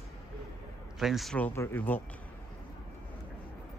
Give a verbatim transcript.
Range Rover Evoque.